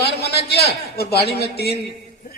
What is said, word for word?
मना किया और बाड़ी में तीन